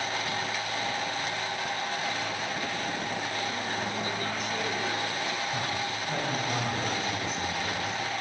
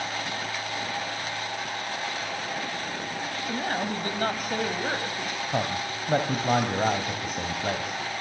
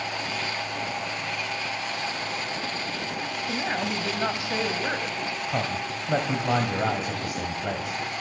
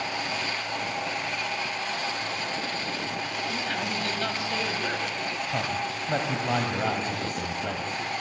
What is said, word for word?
Yeah, he did not say a word. Oh, but you planned your eyes at the same place.